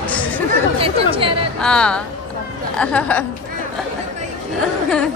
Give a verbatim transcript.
हाँ